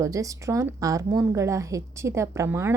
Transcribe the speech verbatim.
progesterone ಹಾರ್ಮೋನ್ಗಳ ಹೆಚ್ಚಿದ ಪ್ರಮಾಣ